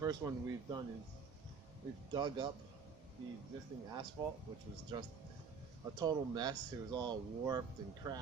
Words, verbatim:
First one we've done is we've dug up the existing asphalt, which was just a total mess. It was all warped and cracked.